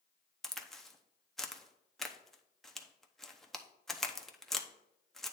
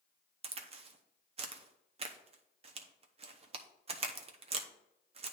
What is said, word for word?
(no speech)